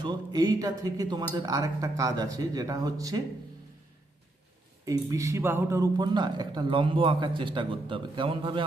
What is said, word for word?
তো এইটা থেকে তোমাদের আর একটা কাজ আছে, যেটা হচ্ছে এই বিসি বাহুটার উপর না একটা লম্ব আঁকার চেষ্টা করতে হবে। কেমন ভাবে